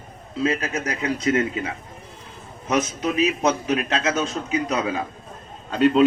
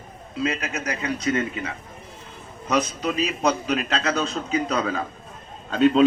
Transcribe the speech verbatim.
মেয়েটাকে দেখেন চিনেন কিনা। হস্তনি পদ্মনি, টাকা দিয়ে ওষুধ কিনতে হবে না। আমি বলি